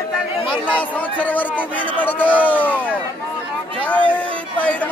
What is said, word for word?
మరలా సంవత్సరం వరకు వీలు పడదు. జై